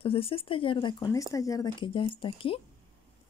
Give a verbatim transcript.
Entonces esta yarda con esta yarda que ya está aquí,